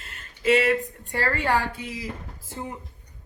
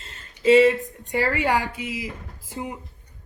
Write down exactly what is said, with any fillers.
It's teriyaki, tuna.